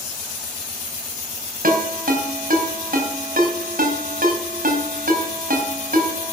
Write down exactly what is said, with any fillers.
(no speech)